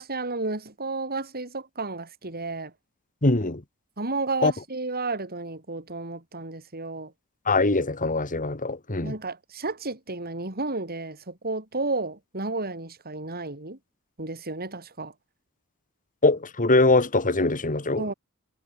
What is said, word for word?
私、あの、息子が水族館が好きで、うん。鴨川あ、シーワールドに行こうと思ったんですよ。あ、いいですね、鴨川シーワールド。うん。なんか、シャチって今、日本でそこと名古屋にしかいないんですよね、確か。お、それはちょっと初めて知りましたよ。そう